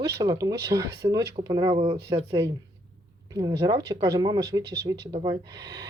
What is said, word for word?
Вишила, тому що синочку понравився цей жирафчик, каже, мама, швидше, швидше, давай